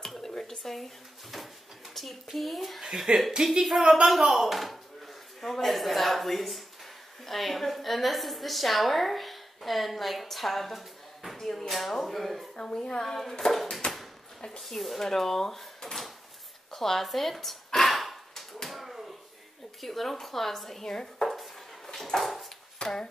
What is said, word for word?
That's really weird to say. T P. T P from a bunghole. Oh, edit that out, please. I am. And this is the shower and like tub dealio. And we have a cute little closet. A cute little closet here for